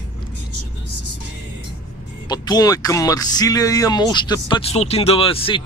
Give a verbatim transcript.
Пътуваме към Марсилия и имаме още петстотин деветдесет